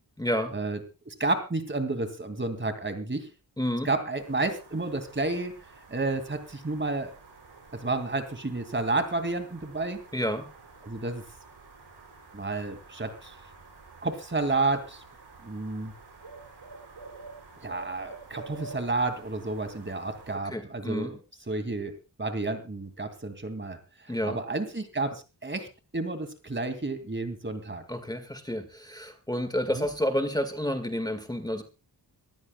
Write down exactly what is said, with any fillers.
Ja. Äh, es gab nichts anderes am Sonntag eigentlich. Es Mhm. gab ei meist immer das Gleiche. Äh, es hat sich nur mal es waren halt verschiedene Salatvarianten dabei. Ja. Also, dass es mal statt Kopfsalat, hm ja, Kartoffelsalat oder so was in der Art gab. Okay. Mhm. Also, solche Varianten gab's dann schon mal. Ja. Aber an sich gab's echt immer das Gleiche jeden Sonntag. Okay, verstehe. Und, äh, das Mhm. hast du aber nicht als unangenehm empfunden, also